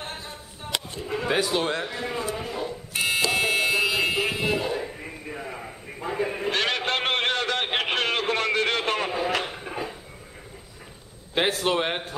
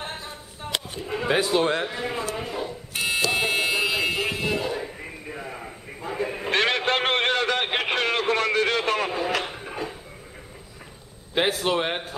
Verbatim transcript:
Best Flouette. Best Flouette.